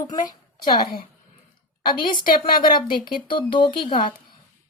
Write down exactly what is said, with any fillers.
रूप में चार है। अगली स्टेप में अगर आप देखें तो दो की घात